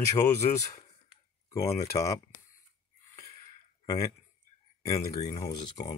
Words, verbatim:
hoses go on the top, right? And the green hoses go on